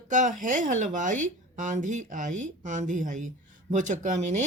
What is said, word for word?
चक्का है हलवाई, आंधी आई आंधी आई। वो चक्का मैंने